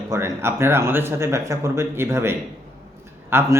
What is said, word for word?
করেন। আপনারা আমাদের সাথে ব্যবসা করবেন এভাবে। আপনার